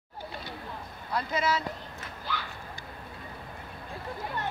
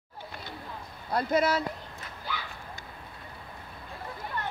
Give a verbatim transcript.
Alperen.